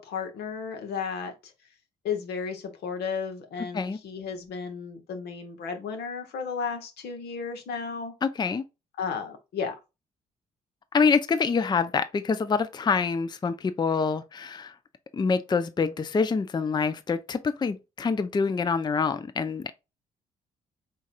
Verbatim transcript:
partner that is very supportive, and Okay. he has been the main breadwinner for the last two years now. Okay. Uh, yeah. I mean, it's good that you have that because a lot of times when people make those big decisions in life, they're typically kind of doing it on their own. And